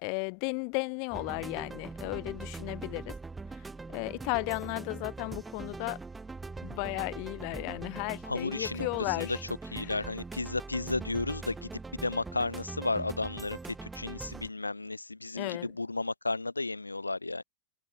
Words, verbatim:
e, den, deniyorlar yani. Öyle düşünebiliriz. E, İtalyanlar da zaten bu konuda bayağı iyiler yani, her şeyi yapıyorlar. Çok iyiler. Hani pizza pizza diyoruz da gidip bir de makarnası var adamların, fettuccinisi bilmem nesi. Bizim evet. gibi burma makarna da yemiyorlar yani.